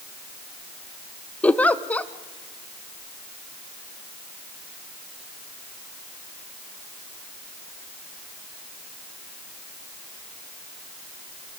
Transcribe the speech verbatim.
(no speech)